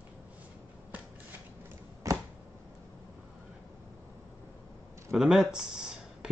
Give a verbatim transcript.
For the Mets,